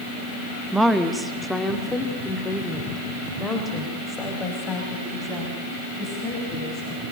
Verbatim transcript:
Marius, triumphant and radiant, mounting side by side with Isaac, his